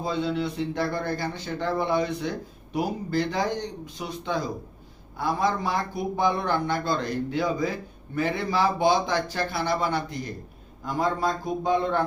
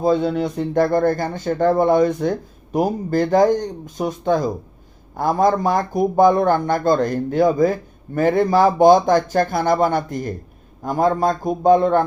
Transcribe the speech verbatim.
প্রয়োজনীয় চিন্তা করে এখানে সেটাই বলা হয়েছে। তুম বেদাই সোচতা হো, আমার মা খুব ভালো রান্না করে। হিন্দি হবে মেরি মা বহুত আচ্ছা খানা বানাতি হে, আমার মা খুব ভালো রান্না